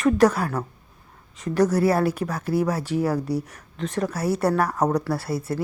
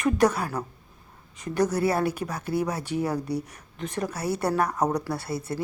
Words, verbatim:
शुद्ध खाणं. शुद्ध घरी आले की भाकरी भाजी अगदी दुसरं काही त्यांना आवडत नसायचं.